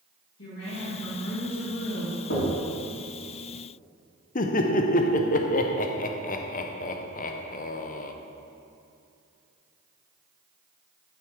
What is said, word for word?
He ran from room to room.